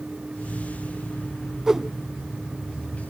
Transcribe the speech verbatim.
(no speech)